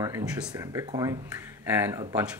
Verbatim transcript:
More interested in Bitcoin and a bunch of